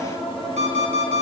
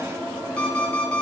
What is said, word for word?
(no speech)